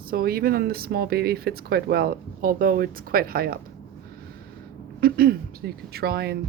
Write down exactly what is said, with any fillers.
So even on this small baby, it fits quite well, although it's quite high up. So you could try and